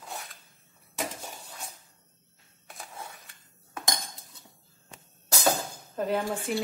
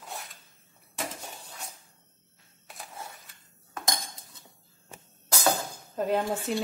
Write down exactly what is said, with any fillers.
હવે આ મશીન